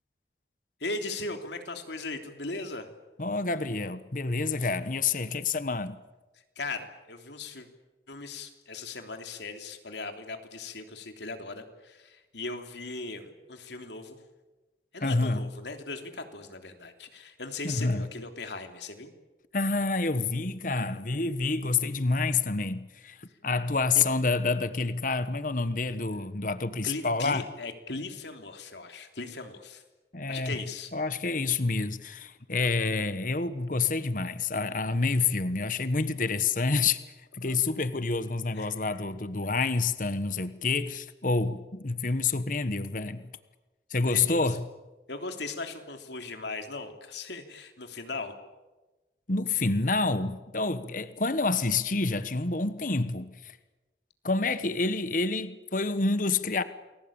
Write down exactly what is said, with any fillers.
Ei, Dicil, como é que estão as coisas aí? Tudo beleza? Ô, Gabriel, beleza, cara? E eu sei, o que que você manda? Cara, eu vi uns filmes essa semana e séries. Falei, ah, vou ligar pro Dicil, que eu sei que ele adora. E eu vi um filme novo. Ele não é tão Aham, novo, né? De dois mil e quatorze, na verdade. Eu não sei se você viu, aham. aquele Oppenheimer, você viu? Ah, eu vi, cara, vi, vi, gostei demais também. A atuação da, da- daquele cara, como é que é o nome dele, do, do ator Cli, principal Cli, lá? é Cillian Murphy, eu acho. Cillian Murphy. Acho que é É, isso. eu acho que é isso mesmo. É, eu gostei demais, a, a meio filme, eu achei muito interessante. Fiquei super curioso com os negócios lá do, do, do Einstein, não sei o quê. Ou, o filme me surpreendeu, velho. Você Surpreendeu. gostou? Eu gostei. Você não achou confuso demais, não? Você- No final? No final, então, é, quando eu assisti já tinha um bom tempo. Como é que ele, ele foi um dos criadores?